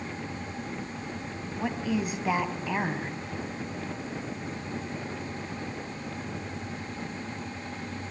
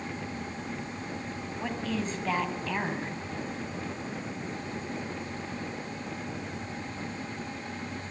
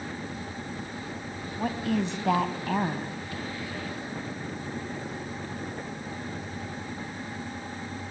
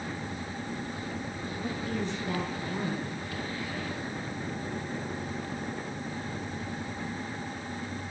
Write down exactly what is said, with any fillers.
What is that error?